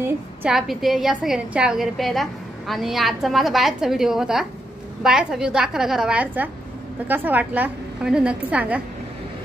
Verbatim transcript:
चहा पिते, या सगळ्यांनी चहा वगैरे प्यायला. आणि आजचा माझा बाहेरचा व्हिडिओ होता, बाहेरचा व्ह्यू दाखवला घरा बाहेरचा. तर कसा वाटला म्हणजे नक्की सांगा.